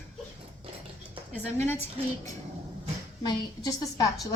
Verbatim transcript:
is I'm going to take my, just the spatula